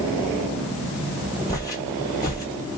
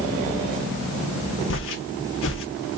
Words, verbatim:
(no speech)